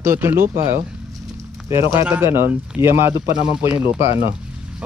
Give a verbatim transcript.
to itong lupa, oh. Pero kahit na ganon, yamado pa naman po yung lupa, ano.